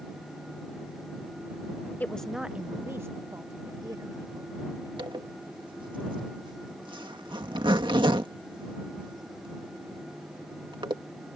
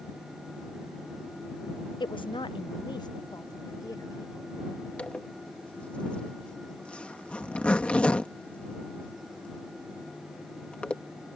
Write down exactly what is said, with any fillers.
It was not in the least the fault of the theatre people.